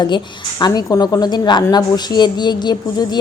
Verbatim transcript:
লাগে। আমি কোনো কোনো দিন রান্না বসিয়ে দিয়ে গিয়ে পুজো দিয়ে